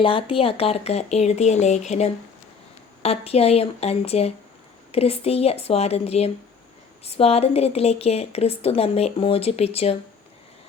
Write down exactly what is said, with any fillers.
ഗലാത്യക്കാർക്ക് എഴുതിയ ലേഖനം അധ്യായം അഞ്ച്. ക്രിസ്തീയ സ്വാതന്ത്ര്യം. സ്വാതന്ത്ര്യത്തിലേക്ക് ക്രിസ്തു നമ്മെ മോചിപ്പിച്ചു.